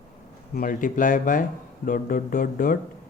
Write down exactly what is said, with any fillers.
multiply by dot dot dot dot